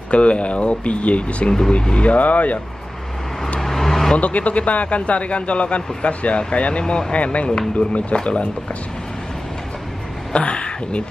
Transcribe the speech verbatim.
Gel piye sing duwe iki ya ya. Untuk itu kita akan carikan colokan bekas ya. Kayaknya mau eneng loh ndur meja colokan bekas. Ah, ini